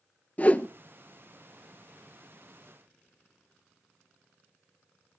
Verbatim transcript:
(no speech)